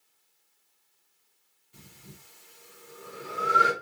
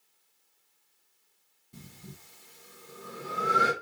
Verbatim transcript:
(no speech)